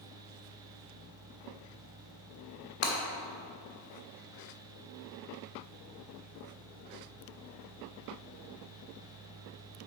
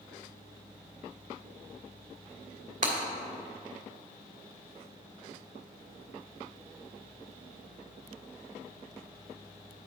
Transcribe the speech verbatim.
(no speech)